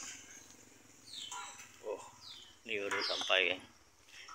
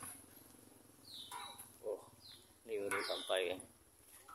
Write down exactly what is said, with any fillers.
Oh, ini udah sampai.